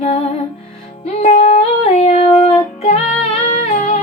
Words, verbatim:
moyo